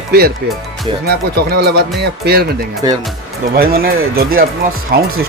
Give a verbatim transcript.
Pair pair इसमें आपको चौंकने वाला बात नहीं है, पेयर में देंगे पेयर में। तो भाई मैंने जदि आप साउंड